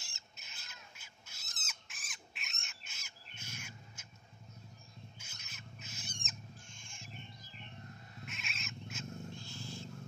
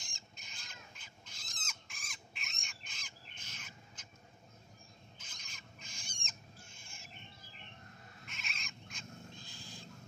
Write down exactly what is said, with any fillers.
(no speech)